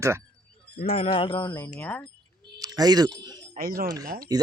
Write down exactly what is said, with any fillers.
నాలుగు రౌండ్లు అయినాయా? ఐదు ఐదు రౌండ్లా?